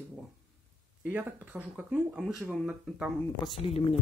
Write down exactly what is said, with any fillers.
всего. И я так подхожу к окну, а мы живем, на, там поселили меня